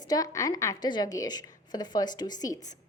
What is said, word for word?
and actor Jagesh for the first two seats.